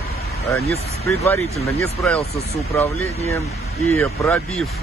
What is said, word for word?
не, предварительно не справился с управлением и, пробив